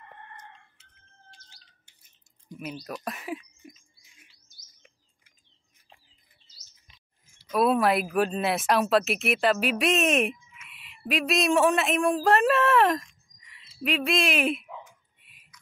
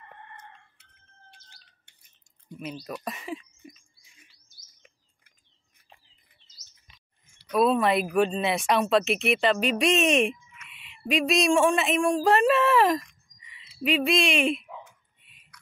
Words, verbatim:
Minto. Oh my goodness, ang pagkikita. Bibi! Bibi, mauna imong bana. Bibi!